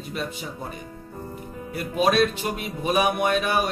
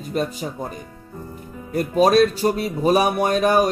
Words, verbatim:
ব্যবসা করে। এর পরের ছবি ভোলা ময়রা